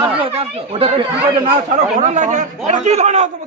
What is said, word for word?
ওটা ওটা না ছাড়ো বড় লাগে কি ধরনের